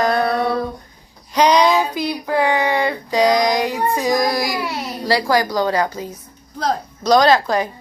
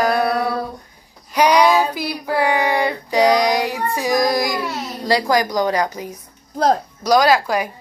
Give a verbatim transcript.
Oh, happy birthday to you. Let Quay blow it out, please. Blow it. Blow it out, Quay.